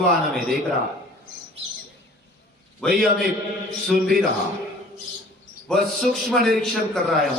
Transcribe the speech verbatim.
हमें देख रहा, वही हमें सुन भी रहा, वह सूक्ष्म निरीक्षण कर रहा है।